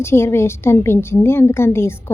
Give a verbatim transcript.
చీర వేస్ట్ అనిపించింది, అందుకని తీసుకో